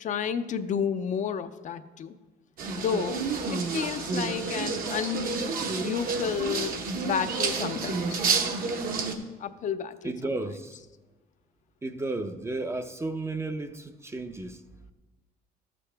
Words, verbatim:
trying to do more of that too. Though it feels like an unequal battle sometimes, uphill battle It does. sometimes. It does. There are so many little changes